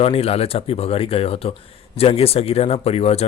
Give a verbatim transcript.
ની લાલચ આપી ભગાડી ગયો હતો, જે અંગે સગીરાના પરિવારજનો